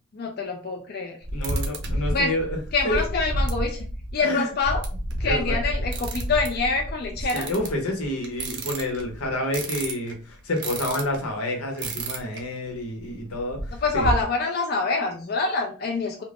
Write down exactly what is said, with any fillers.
No te lo puedo creer. No, no, no. Bueno, quedémonos con el mangovich. ¿Y el raspado? Que vendían el, el copito de nieve con lechera. Sí, uf, ese sí, con el jarabe que se posaban las abejas encima de él y, y, y todo. No, pues sí. Ojalá fueran las abejas, eso era la, en mi escuela